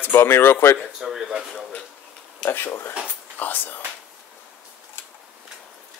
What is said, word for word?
It's above me real quick. It's over your left shoulder. Left shoulder. Awesome.